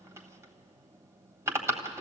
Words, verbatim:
(no speech)